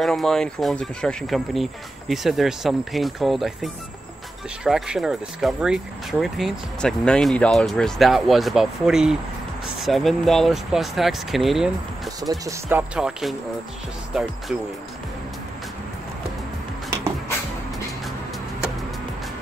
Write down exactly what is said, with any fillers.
friend of mine who owns a construction company, he said there's some paint called, I think, Distraction or Discovery Troy paints. It's like ninety dollars, whereas that was about forty-seven dollars plus tax Canadian. So let's just stop talking and let's just start doing.